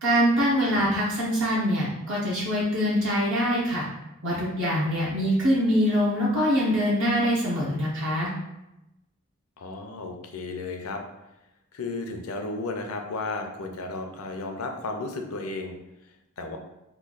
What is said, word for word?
การตั้งเวลาพักสั้นๆเนี่ยก็จะช่วยเตือนใจได้ค่ะว่าทุกอย่างเนี่ยมีขึ้นมีลงแล้วก็ยังเดินหน้าได้เสมอนะคะ อ๋อโอเคเลยครับคือถึงจะรู้อะนะครับว่าควรจะรออ่ายอมรับความรู้สึกตัวเองแต่ว่า